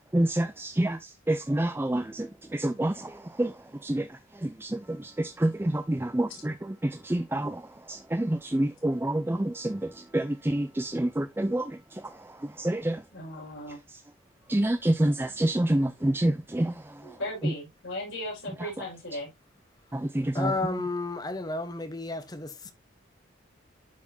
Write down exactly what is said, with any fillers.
Consent, yes. It's not a laxative. It's a once-daily pill that helps you get ahead of your symptoms. It's proven to help you have more frequent and complete bowel movements. And it helps relieve overall abdominal symptoms, belly pain, discomfort, and bloating. Say, Jeff. Uh, Do not give Linzess to children less than two. Barbie, when do you have some free time today? Um, I don't know. Maybe after this